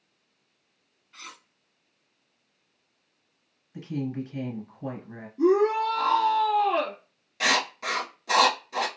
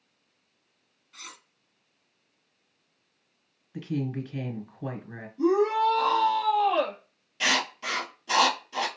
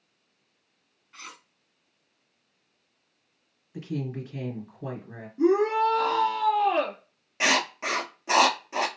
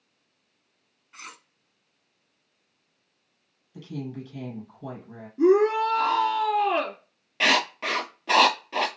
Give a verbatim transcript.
The king became quite red.